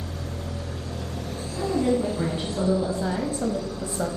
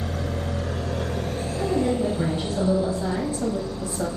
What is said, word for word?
A little bit branches, a little aside, some of the sun.